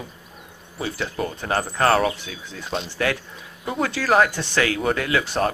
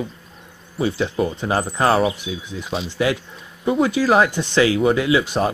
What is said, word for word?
we've just bought another car, obviously, because this one's dead. But would you like to see what it looks like